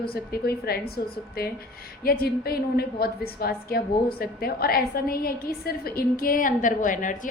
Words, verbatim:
हो सकती है, कोई फ्रेंड्स हो सकते हैं, या जिन पे इन्होंने बहुत विश्वास किया वो हो सकते हैं। और ऐसा नहीं है कि सिर्फ इनके अंदर वो एनर्जी